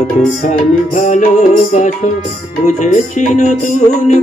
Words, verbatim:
কতখানি ভালোবাসো বুঝেছি নতুন